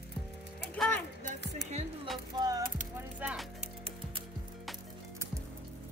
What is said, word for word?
Hey, gun! That's the handle of, uh, what is that?